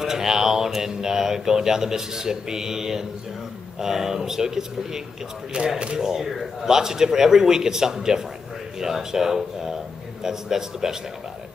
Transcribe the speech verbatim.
town and uh, going down the Mississippi, and um, so it gets pretty it gets pretty out of control. Lots of different. Every week it's something different, you know. So um, that's that's the best thing about it.